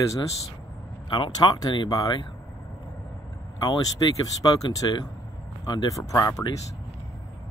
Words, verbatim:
business. I don't talk to anybody. I only speak if spoken to on different properties.